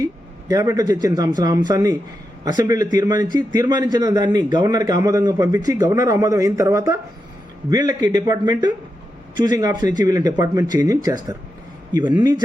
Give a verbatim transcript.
క్యాబినెట్లో చర్చించిన అంశాన్ని అసెంబ్లీలో తీర్మానించి తీర్మానించిన దాన్ని గవర్నర్కి ఆమోదంగా పంపించి గవర్నర్ ఆమోదం అయిన తర్వాత వీళ్ళకి డిపార్ట్మెంట్ చూసింగ్ ఆప్షన్ ఇచ్చి వీళ్ళని డిపార్ట్మెంట్ చేంజింగ్ చేస్తారు. ఇవన్నీ